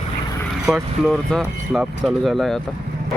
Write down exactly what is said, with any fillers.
First फ्लोअरचा slab चालू झाला आहे आता.